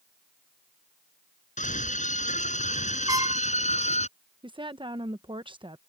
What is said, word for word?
She sat down on the porch step